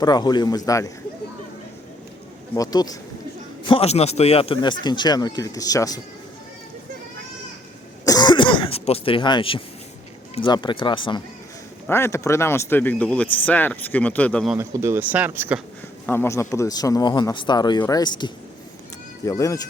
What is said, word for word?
прогулюємось далі. Бо тут можна стояти нескінченну кількість часу, спостерігаючи за прикрасами. Давайте пройдемось в той бік до вулиці Сербської. Ми туди давно не ходили. Сербська. А можна подивитися, що нового на Староюрейській. Ялиночка